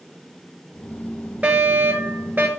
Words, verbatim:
(no speech)